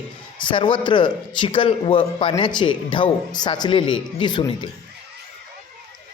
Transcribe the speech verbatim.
सर्वत्र चिखल व पाण्याचे ढाव साचलेले दिसून येते.